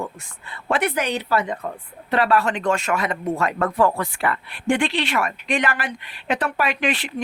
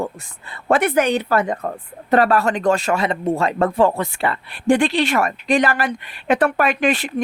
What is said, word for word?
What is the eight pentacles? Trabaho, negosyo, hanap buhay. Mag-focus ka. Dedication. Kailangan itong partnership